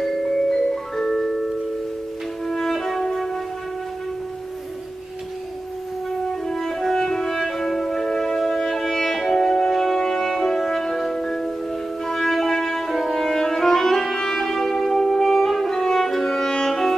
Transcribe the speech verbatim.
(no speech)